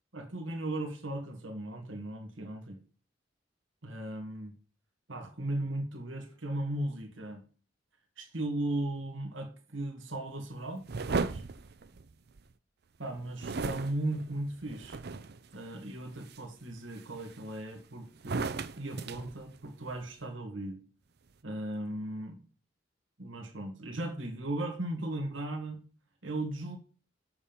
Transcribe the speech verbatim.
Pá, aquilo ganhou agora o Festival da Canção, ontem, não ontem, ontem. Ahm, pá, recomendo muito tu vês porque é uma música estilo a que de Salvador Sobral, pá, mas está muito, muito fixe. Ah, E eu até te posso dizer qual é que ela é porque, e aponta, porque tu vais gostar de ouvir. Ahm, mas pronto, eu já te digo, eu agora que não me estou a lembrar, é o Ju,